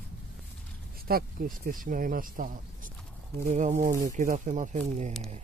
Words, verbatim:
スタックしてしまいました。これはもう抜け出せませんね。